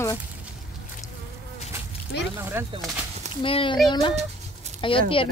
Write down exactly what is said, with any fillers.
Mira. Mira, Mira, Mira. Ayó tierno.